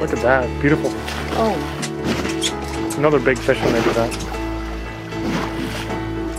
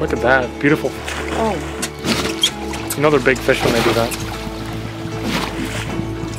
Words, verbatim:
Look at that, beautiful. Oh, it's another big fish when they do that.